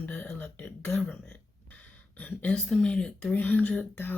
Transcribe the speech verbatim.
the elected government. An estimated three hundred thousand